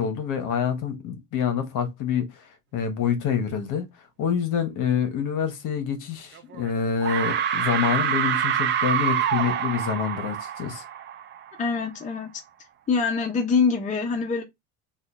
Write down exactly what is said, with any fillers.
oldu ve hayatım bir anda farklı bir e, boyuta evrildi. O yüzden e, üniversiteye geçiş e, zamanı benim için çok değerli ve kıymetli bir zamandır açıkçası. Evet, evet. Yani dediğin gibi hani böyle